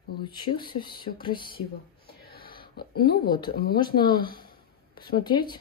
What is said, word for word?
Получился все красиво. Ну вот, можно посмотреть,